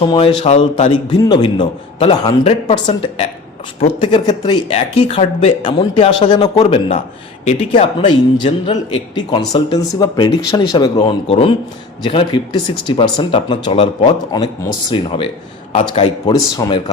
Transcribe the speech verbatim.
সময় সাল তারিখ ভিন্ন ভিন্ন, তাহলে হান্ড্রেড পার্সেন্ট প্রত্যেকের ক্ষেত্রেই একই খাটবে এমনটি আশা যেন করবেন না। এটিকে আপনারা ইন জেনারেল একটি কনসালটেন্সি বা প্রেডিকশন হিসাবে গ্রহণ করুন, যেখানে ফিফটি সিক্সটি পার্সেন্ট আপনার চলার পথ অনেক মসৃণ হবে। আজ কায়িক পরিশ্রমের